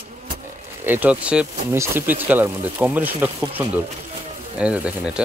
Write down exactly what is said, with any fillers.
এটা হচ্ছে মিষ্টি পিচ কালার মধ্যে, কম্বিনেশনটা খুব সুন্দর। এই যে দেখেন এটা